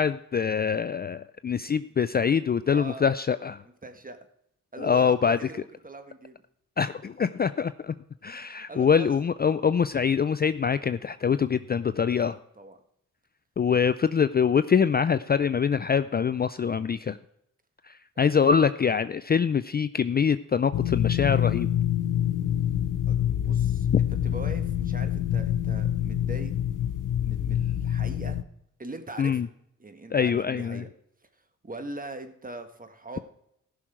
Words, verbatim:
قعد آه، نسيب سعيد واداله مفتاح اه الشقة. مفتاح الشقه. قال له اه اه وبعد كده ممكن تطلعه من جيبي. قال له وال- خلاص. وأم أم أم سعيد أم سعيد معاه كانت احتوته جدا طبعا بطريقة، طبعا. وفضل وفهم معاها الفرق ما بين الحياة ما بين مصر وأمريكا. عايز أقول لك يعني فيلم فيه كمية تناقض في المشاعر رهيب. بص انت بتبقى واقف مش عارف انت انت متضايق من من الحقيقه اللي انت عارفها، امم يعني انت عارف ايوه ان دي ايوه حقيقه، ولا انت فرحان